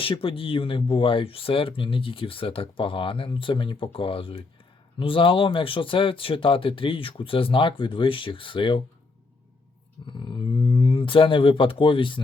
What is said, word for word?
Ще події в них бувають в серпні, не тільки все так погане, ну це мені показують. Ну загалом, якщо це читати трієчку, це знак від вищих сил. Це не випадковість.